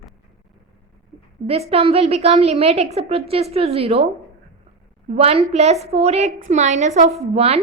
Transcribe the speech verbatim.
this term will become limit x approaches to zero, one plus four x minus of one